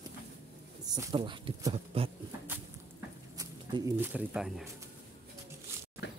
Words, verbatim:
setelah dibabat. Seperti ini ceritanya.